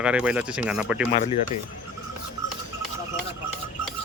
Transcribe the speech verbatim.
प्रकारे बैलाच्या शिंगांना पट्टी मारली जाते.